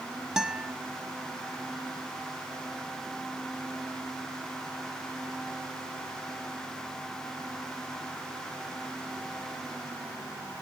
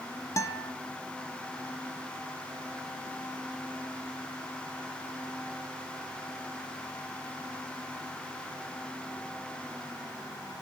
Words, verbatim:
(no speech)